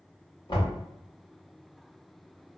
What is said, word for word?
(no speech)